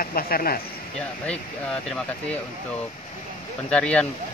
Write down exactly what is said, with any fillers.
Basarnas. Ya baik, uh, terima kasih untuk pencarian